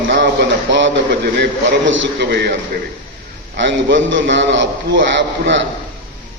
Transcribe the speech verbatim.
ನಾಭನ ಪಾದ ಭಜನೆ ಪರಮ ಸುಖವೇ ಅಂತೇಳಿ. ಹಂಗ್ ಬಂದು ನಾನು ಅಪ್ಪು ಆಪ್ನ